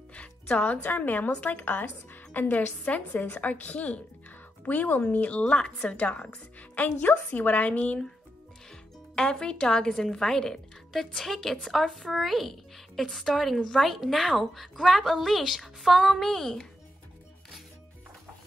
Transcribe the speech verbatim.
Dogs are mammals like us, and their senses are keen. We will meet lots of dogs, and you'll see what I mean. Every dog is invited. The tickets are free. It's starting right now. Grab a leash. Follow me.